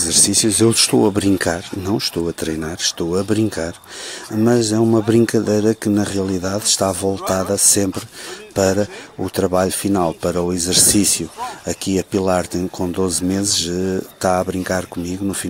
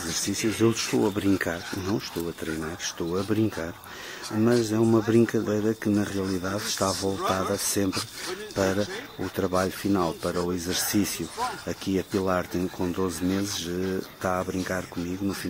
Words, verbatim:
Exercícios, eu estou a brincar, não estou a treinar, estou a brincar, mas é uma brincadeira que na realidade está voltada sempre para o trabalho final, para o exercício. Aqui a Pilar tem com doze meses, está a brincar comigo no final.